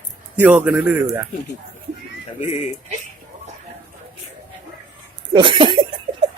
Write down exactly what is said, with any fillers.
Yo kena dulu ya. Tapi